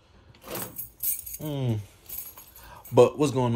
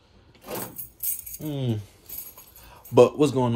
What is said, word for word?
Mm. But what's going on?